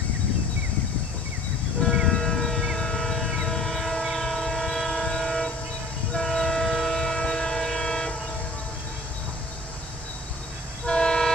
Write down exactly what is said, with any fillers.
(no speech)